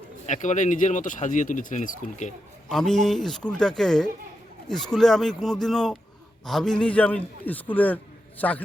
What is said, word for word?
একেবারে নিজের মতো সাজিয়ে তুলেছিলেন স্কুলকে। আমি স্কুলটাকে স্কুলে আমি কোনোদিনও ভাবিনি যে আমি স্কুলের চাকরি